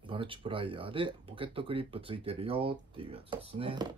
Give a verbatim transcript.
マルチプライヤーでポケットクリップついてるよっていうやつですね。